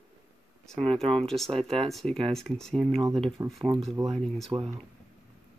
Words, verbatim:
So I'm going to throw them just like that so you guys can see them in all the different forms of lighting as well.